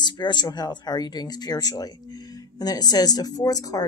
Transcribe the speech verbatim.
spiritual health. How are you doing spiritually? And then it says the fourth card